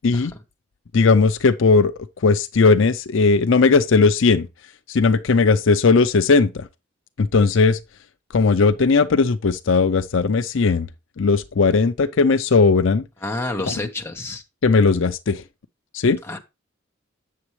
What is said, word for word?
y digamos que por cuestiones, eh, no me gasté los cien, sino que me gasté solo sesenta. Entonces, como yo tenía presupuestado gastarme cien, los cuarenta que me sobran, Ah, los echas. que me los gasté, ¿sí? Ah,